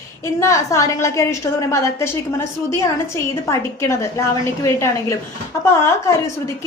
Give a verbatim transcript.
ഇന്ന സാധനങ്ങളൊക്കെയാണ് ഇഷ്ടം എന്ന് പറയുമ്പോൾ അതൊക്കെ ശരിക്കും പറഞ്ഞാൽ ശ്രുതിയാണ് ചെയ്ത് പഠിക്കണത് ലാവണ്യക്ക് വേണ്ടിയിട്ടാണെങ്കിലും. അപ്പോൾ ആ കാര്യം ശ്രുതിക്ക്